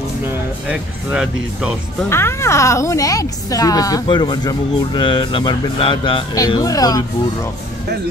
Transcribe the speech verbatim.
Un extra di toast. Ah, un extra! Sì, perché poi lo mangiamo con la marmellata e, e un po' di burro.